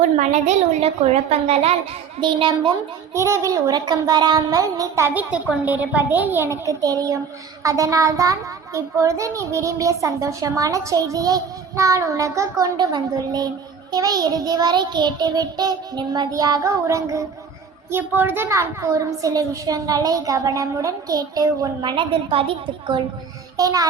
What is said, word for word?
உன் மனதில் உள்ள குழப்பங்களால் தினமும் இரவில் உறக்கம் வராமல் நீ தவித்து கொண்டிருப்பதே எனக்கு தெரியும். அதனால்தான் இப்பொழுது நீ விரும்பிய சந்தோஷமான செய்தியை நான் உனக்கு கொண்டு வந்துள்ளேன். இவை இறுதி வரை கேட்டுவிட்டு நிம்மதியாக உறங்கு. இப்பொழுது நான் கூறும் சில விஷயங்களை கவனமுடன் கேட்டு உன் மனதில் பதித்துக்கொள். என்